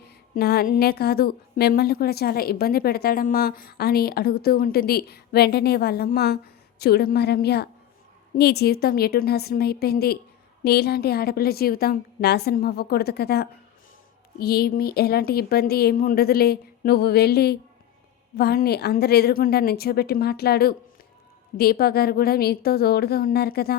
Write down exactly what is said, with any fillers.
నన్నే కాదు మిమ్మల్ని కూడా చాలా ఇబ్బంది పెడతాడమ్మా అని అడుగుతూ ఉంటుంది. వెంటనే వాళ్ళమ్మ, చూడమ్మా రమ్య, నీ జీవితం ఎటు నాశనం అయిపోయింది. నీలాంటి ఆడపిల్ల జీవితం నాశనం అవ్వకూడదు కదా. ఏమీ ఎలాంటి ఇబ్బంది ఏమి ఉండదులే. నువ్వు వెళ్ళి వాడిని అందరు ఎదురుగుండా నుంచోబెట్టి మాట్లాడు. దీపా గారు కూడా మీతో తోడుగా ఉన్నారు కదా.